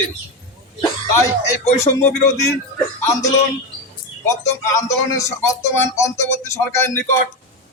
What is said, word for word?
তাই এই বৈষম্য বিরোধী আন্দোলন আন্দোলনের বর্তমান অন্তর্বর্তী সরকারের নিকট